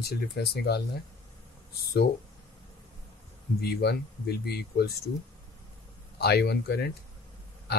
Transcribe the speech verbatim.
Difference निकालना है. So we one will be equals to I one current